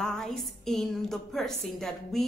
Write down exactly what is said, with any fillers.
lies in the person that we